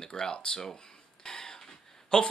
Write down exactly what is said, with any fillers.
the grout. So